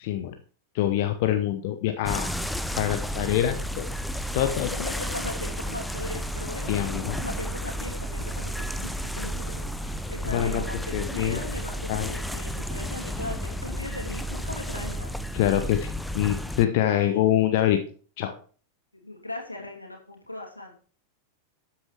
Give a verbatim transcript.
Sí, bueno, yo viajo por el mundo via- a- para la pasarela. Bueno, todo, todo, todo. Sí, amigo. Bueno, no, pues que sí. Ah, claro que sí. Y te traigo un llaverito. Chao. Gracias, reina, no, con croissant.